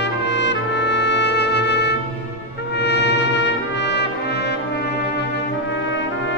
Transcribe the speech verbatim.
(no speech)